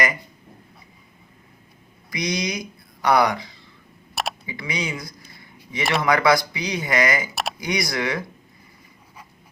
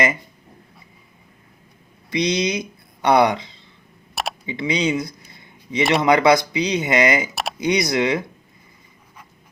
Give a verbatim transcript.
P R. It means ये जो हमारे पास P है इज